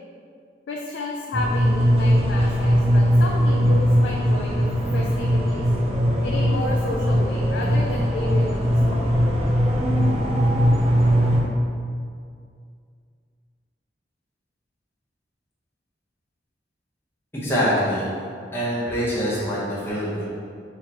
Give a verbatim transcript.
Christians having midnight masses, but some Hindus find joy in festivities in a more social way rather than a religious one. Exactly. And places like the Philippines